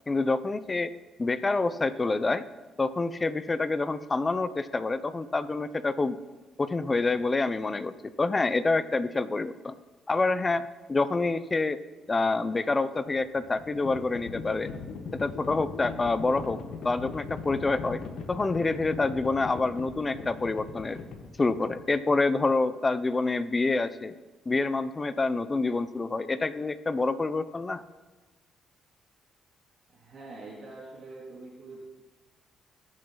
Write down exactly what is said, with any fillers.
কিন্তু যখনই সে বেকার অবস্থায় চলে যায়, তখন সে বিষয়টাকে যখন সামলানোর চেষ্টা করে, তখন তার জন্য সেটা খুব কঠিন হয়ে যায় বলেই আমি মনে করছি। তো হ্যাঁ, এটাও একটা বিশাল পরিবর্তন। আবার হ্যাঁ, যখনই সে আহ বেকার অবস্থা থেকে একটা চাকরি জোগাড় করে নিতে পারে, সেটা ছোট হোক চা- আহ, বড় হোক, তার যখন একটা পরিচয় হয়, তখন ধীরে ধীরে তার জীবনে আবার নতুন একটা পরিবর্তনের শুরু করে। এরপরে ধরো তার জীবনে বিয়ে আসে, বিয়ের মাধ্যমে তার নতুন জীবন শুরু হয়। এটা কি একটা বড় পরিবর্তন না? হ্যাঁ, এটা আসলে তুমি খুবই